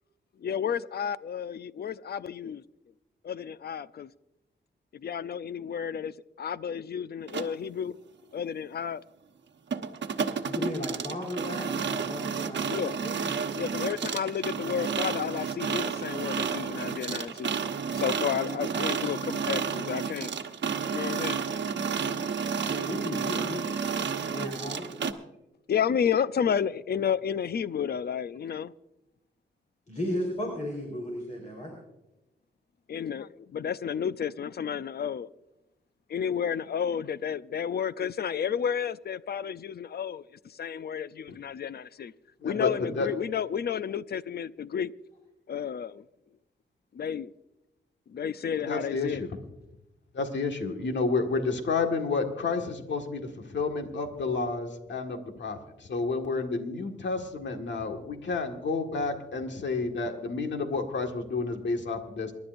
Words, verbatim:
Yeah, where's I? Uh, where's Abba used other than Ab? Because if y'all know anywhere that is Abba is used in the uh, Hebrew other than Ab. You mean like father? Yeah. Yeah, every time I look at the word father, all I see is the same word that I'm getting out to. So far, I, I went through a couple passages, but I can't. You know what I'm saying? Yeah, I mean, I'm talking about in the in the Hebrew though, like you know. Jesus spoke in the Hebrew when he said that, right? In the, but that's in the New Testament. I'm talking about in the Old. Anywhere in the Old that that, that word, because it's like everywhere else that Father is using the Old, it's the same word that's used in Isaiah ninety-six. We know in the Greek, we know we know in the New Testament the Greek, uh, they they said it how they said it. That's the issue. You know, we're we're describing what Christ is supposed to be the fulfillment of the laws and of the prophets. So when we're in the New Testament now, we can't go back and say that the meaning of what Christ was doing is based off of this